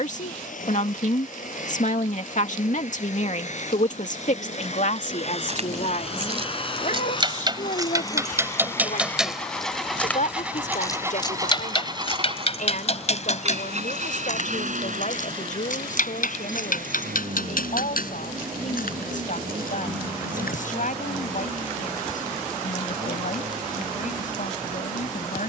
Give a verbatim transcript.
Darcy, went on the king, smiling in a fashion meant to be merry, but which was fixed and glassy as to his eyes. The butt of his gun projected behind him, and as Doctor Warren moved the statue into the light of the jeweller's store chandelier, they all saw that he moved the stocky bun, some straggling white hairs, and with the light and great responsibility he wanted